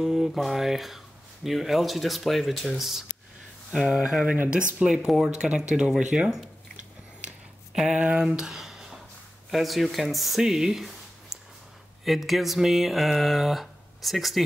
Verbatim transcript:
my new L G display, which is uh, having a display port connected over here. And as you can see, it gives me a sixty